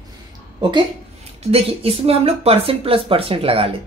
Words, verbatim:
Okay, तो देखिए इसमें हम लोग परसेंट प्लस परसेंट लगा लेते हैं।